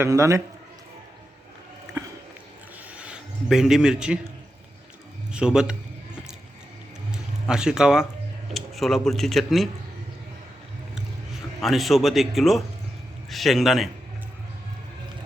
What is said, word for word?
शेंगदाणे, भेंडी मिरची सोबत आशिकावा सोलापूरची चटणी आणि सोबत एक किलो शेंगदाणे.